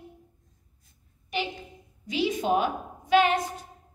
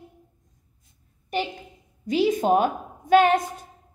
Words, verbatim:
Tick V for West.